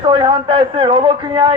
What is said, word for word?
そういう反対するロボ組合